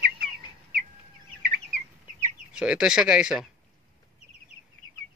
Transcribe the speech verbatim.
So ito siya guys, oh.